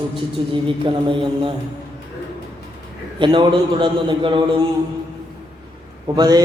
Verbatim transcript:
സൂക്ഷിച്ചു ജീവിക്കണമേ എന്ന് എന്നോടും തുടർന്ന് നിങ്ങളോടും ഉപദേശ